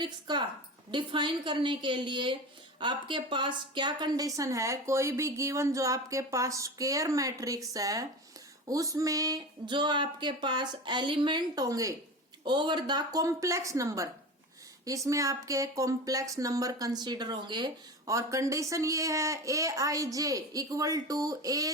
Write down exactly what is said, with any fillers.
matrix का define करने के लिए आपके पास क्या कंडीशन है, कोई भी गिवन जो आपके पास स्क्वायर मैट्रिक्स है उसमें जो आपके पास एलिमेंट होंगे ओवर द कॉम्प्लेक्स नंबर, इसमें आपके कॉम्प्लेक्स नंबर कंसीडर होंगे और कंडीशन ये है ए आई जे इक्वल टू ए